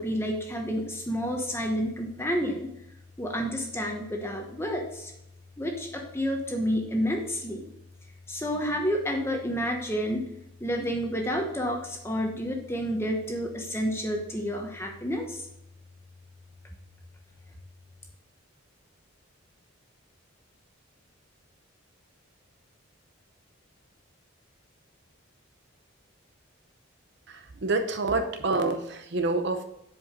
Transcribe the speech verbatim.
be like having a small silent companion who understands without words, which appealed to me immensely. So, have you ever imagined living without dogs, or do you think they're too essential to your happiness? The thought of, you know, of